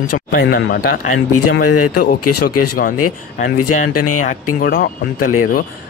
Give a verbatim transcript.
కొంచెం అయిందనమాట. And BGM wise అయితే ఓకే షోకేష్గా ఉంది. అండ్ విజయ్ ఆంటనీ యాక్టింగ్ కూడా అంత లేదు.